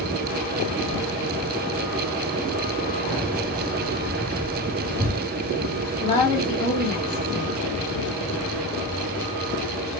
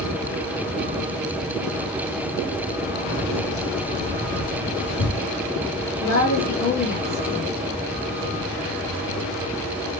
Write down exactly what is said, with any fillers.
Love is the only next thing.